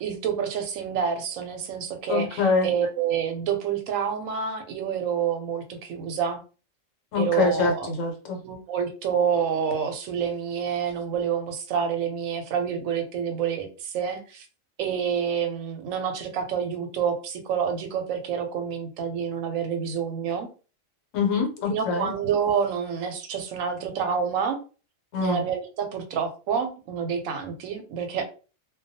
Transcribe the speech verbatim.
il tuo processo inverso, nel senso che, Okay. ehm, dopo il trauma io ero molto chiusa, Okay, certo, ero certo. molto sulle mie, non volevo mostrare le mie, fra virgolette, "debolezze", ehm, non ho cercato aiuto psicologico perché ero convinta di non averne bisogno. Mh-mh, Fino a okay. quando non è successo un altro trauma nella Mh. mia vita, purtroppo, uno dei tanti, perché